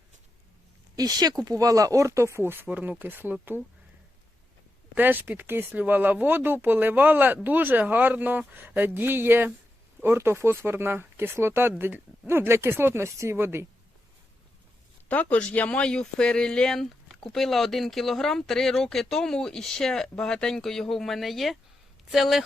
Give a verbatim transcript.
І ще купувала ортофосфорну кислоту. Теж підкислювала воду, поливала. Дуже гарно діє ортофосфорна кислота, ну, для кислотності води. Також я маю ферилен. Купила один кілограм три роки тому і ще багатенько його в мене є. Це легко.